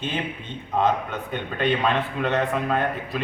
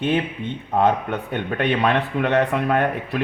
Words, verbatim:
के P R plus L. बेटा ये माइनस क्यों लगाया समझ में आया? एक्चुअली